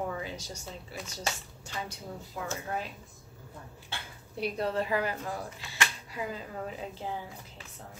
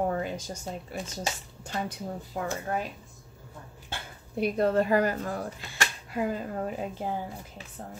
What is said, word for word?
Or it's just like, it's just time to move forward, right? There you go, the hermit mode. Hermit mode again. Okay, so